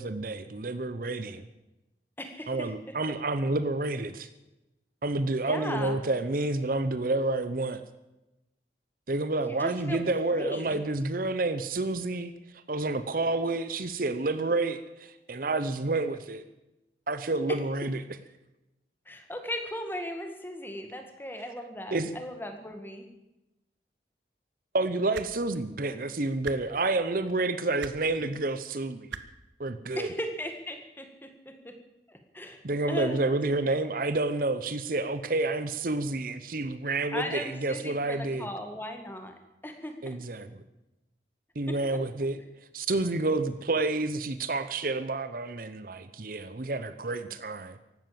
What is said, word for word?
a day. Liberating. I'm, a, I'm, I'm liberated. I'm gonna do. I don't even know Yeah. what that means, but I'm gonna do whatever I want. They're gonna be like, You "Why'd just you get feel that word?" I'm like, free. "This girl named Susie, I was on the call with. She said liberate, and I just went with it. I feel liberated." Okay, cool. My name is Susie. That's great. I love that. It's I love that for me. oh, you like Susie? Bet that's even better. I am liberated because I just named the girl Susie. We're good. They're gonna be like, "Was that really her name?" I don't know. She said, "Okay, I'm Susie," and she ran I with it. am And guess what Susie for I the did? call. Why not? Exactly. He ran with it. Susie goes to plays and she talks shit about them, and like, yeah, we had a great time.